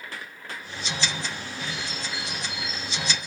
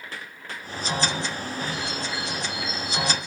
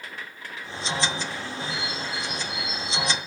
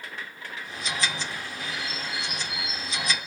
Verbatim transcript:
(no speech)